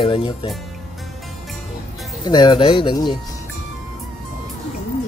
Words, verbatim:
Này bao nhiêu tiền? Cái này là để đựng gì?